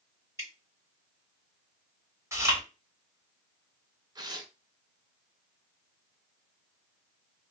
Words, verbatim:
(no speech)